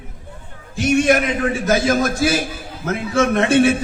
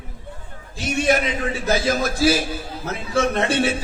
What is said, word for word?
TV అనేటువంటి దయ్యం వచ్చి మన ఇంట్లో నడినెత్తి